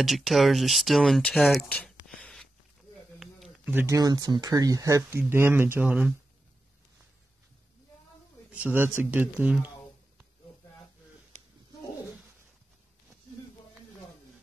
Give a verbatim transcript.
Magic towers are still intact. They're doing some pretty hefty damage on them. So that's a good thing.